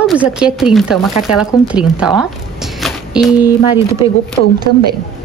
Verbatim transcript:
Ovos aqui é trinta, uma cartela com trinta, ó. E marido pegou pão também.